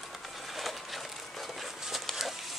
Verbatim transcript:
(no speech)